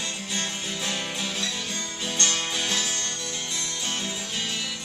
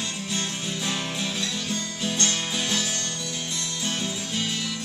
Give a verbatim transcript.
(no speech)